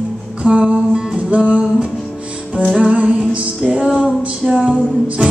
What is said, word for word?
call love, but I still chose